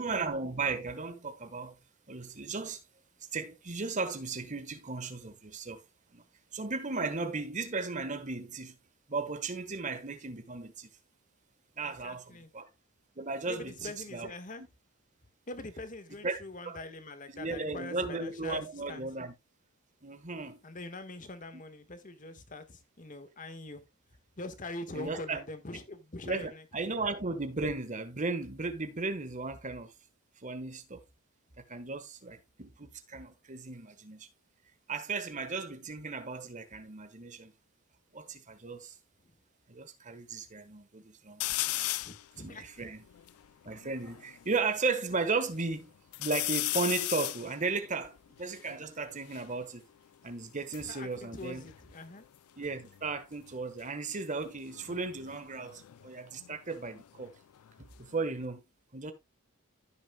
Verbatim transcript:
When I'm on bike, I don't talk about all those things. Just sec- you just have to be security conscious of yourself. You know. Some people might not be. This person might not be a thief, but opportunity might make him become a thief. That's how some Exactly. people are. They might just Maybe be this thieves person is that uh maybe the person is the going through one dilemma like that yeah, that requires just going through financial one thing or the assistance. other. Mm-hmm. And then you now mention that money, the person will just start, you know, eyeing you. Just carry it to one Just corner and then push push out your Perfect. neck. I know one thing with the brain is that brain, brain the brain is one kind of funny stuff that can just like put kind of crazy imagination. At first, you might just be thinking about it like an imagination. What if I just I just carry this guy now, go this long to my friend? My friend, is- you know, at first it might just be like a funny thought, oh, and then later, the person can just start thinking about it, and it's getting Start serious, acting and towards then it. Uh-huh. yes, start acting towards it, and he sees that okay, it's following the wrong route, or you're distracted by the call. Before you know, you just